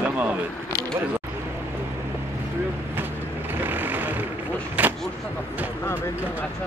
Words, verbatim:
Değil mi abi? Boş, boş. Ha, ben